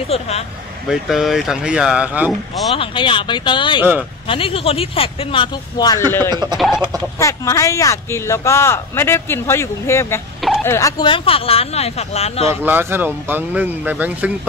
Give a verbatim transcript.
ที่สุดคะใบเตยถังขยะครับอ๋อถังขยะใบเตยเออแล้วนี่คือคนที่แท็กขึ้นมาทุกวันเลยแท็กมาให้อยากกินแล้วก็ไม่ได้กินเพราะอยู่กรุงเทพไงเอออากูแบงค์ฝากร้านหน่อยฝากร้านหน่อยฝากร้านขนมปังนึ่งในแบงค์ซึ่ง